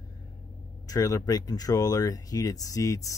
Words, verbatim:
trailer brake controller, heated seats,